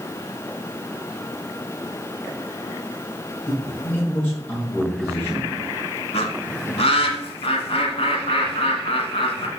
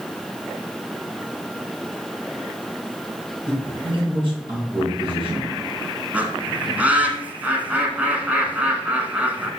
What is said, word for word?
The plan was our decision.